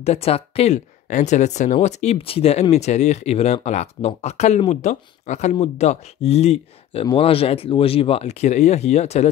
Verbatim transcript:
تقل عن ثلاث سنوات ابتداء من تاريخ إبرام العقد. دونك أقل مدة أقل مدة لمراجعة الواجبة الكرائية هي ثلاث